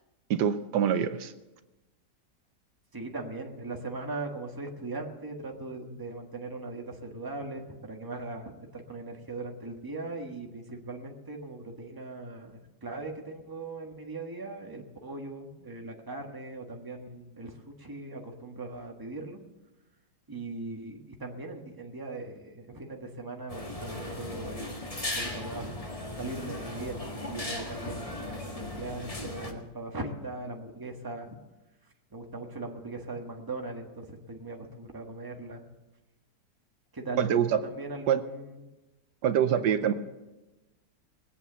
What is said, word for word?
¿Y tú, cómo lo llevas? Sí, también. En la semana, como soy estudiante, trato de, de mantener una dieta saludable para que me haga estar con energía durante el día y principalmente como proteína clave que tengo en mi día a día, el pollo, eh, la carne o también el sushi, acostumbro a pedirlo. Y, y también en, di- en día de, en fines de semana intento eh, un poquito más salir del día tranquilo, también ya entre las papas fritas, la hamburguesa. Me gusta mucho la hamburguesa del McDonald's, entonces estoy muy acostumbrado a comerla. ¿Qué ¿Cuál tal te tú? gusta? ¿También ¿Cuál, algún...? cuál te gusta ¿Me pedirte más? escuchas?